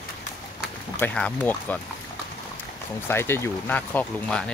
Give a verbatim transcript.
ผมไปหาหมวกก่อนสงสัยจะอยู่หน้าคอกลุงมา